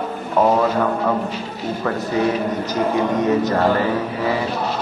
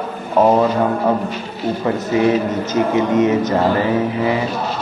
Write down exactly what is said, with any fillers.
और हम अब ऊपर से नीचे के लिए जा रहे हैं।